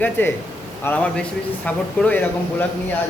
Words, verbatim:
ঠিক আছে, আর আমার বেশি বেশি সাপোর্ট করো, এরকম ব্লগ নিয়ে আসবো।